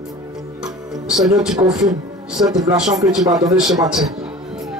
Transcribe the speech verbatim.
Seigneur, tu confirmes cette relation que tu m'as donnée ce matin.